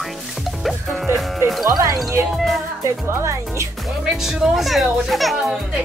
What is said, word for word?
得得多万一，得多万一。我又没吃东西，我这个。